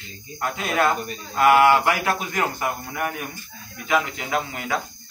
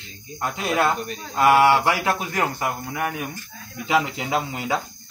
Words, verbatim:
ate era bayita ku zero musanvu munaana emu bitaano kyenda mu mwenda